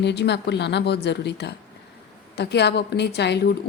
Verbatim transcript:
energy में आपको लाना बहुत ज़रूरी था ताकि आप अपने चाइल्डहुड